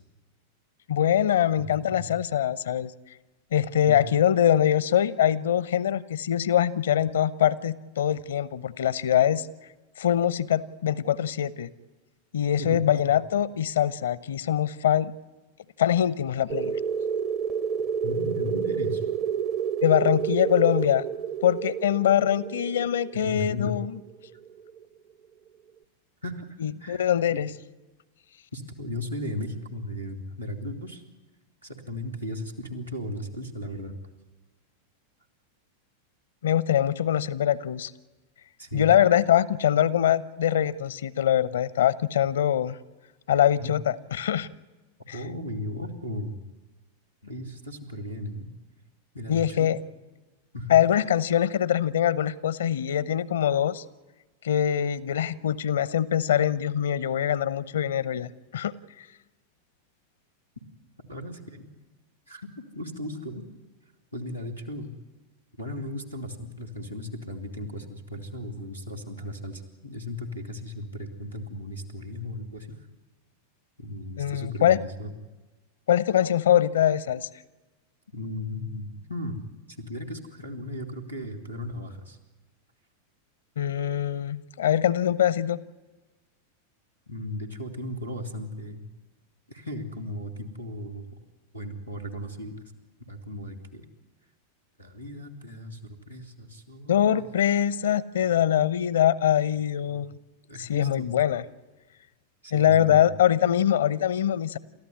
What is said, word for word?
Buena, me encanta la salsa, ¿sabes? Este, aquí donde, donde yo soy hay dos géneros que sí o sí vas a escuchar en todas partes todo el tiempo, porque la ciudad es full música veinticuatro siete. Y eso es Ujú. vallenato y salsa. Aquí somos fan, fans íntimos, la plena. ¿De dónde eres? De Barranquilla, Colombia, porque en Barranquilla me quedo. Tremendo. ¿Y tú de dónde eres? Justo, yo soy de México, de Veracruz. Exactamente, ya se escucha mucho la salsa, la verdad. Me gustaría mucho conocer Veracruz. Yo la verdad Sí. estaba escuchando algo más de reggaetoncito, la verdad. Estaba escuchando a La Bichota. Oh, mi ojo. Oye, eso está súper bien, ¿eh? Mira, Y de es hecho, que hay ujú, algunas canciones que te transmiten algunas cosas y ella tiene como dos que yo las escucho y me hacen pensar en, Dios mío, yo voy a ganar mucho dinero ya. la verdad es que justo busco. Pues mira, de hecho, bueno, a mí me gustan bastante las canciones que transmiten cosas, por eso me gusta bastante la salsa. Yo siento que casi siempre cuentan como una historia o algo así. Y está Mm, súper ¿Cuál bien es, eso. cuál es tu canción favorita de salsa? Mm, hmm, Si tuviera que escoger alguna, yo creo que Pedro Navajas. Mm, a ver, cántate un pedacito. Mm, De hecho, tiene un coro bastante como tipo, bueno, o reconocibles. Va como de que la vida te da sorpresas, sorpresas. Sorpresas te da la vida, ay Dios. Sí, es muy Justo, justo. buena. Eh, Sí, La es muy verdad, buena. ahorita mismo, ahorita mismo, mis